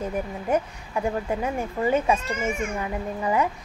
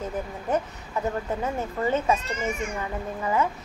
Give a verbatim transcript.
ചെയ്തിരുന്നുണ്ട്. അതുപോലെ തന്നെ fully customising ആണ്. നിങ്ങളെ